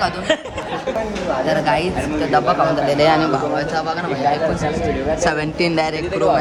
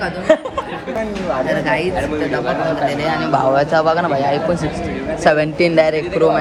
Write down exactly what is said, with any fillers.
तर गाईच डब्बा खाऊन झालेले आहे. आम्ही भावाचा बघा ना भाई iPhone sixteen seventeen direct pro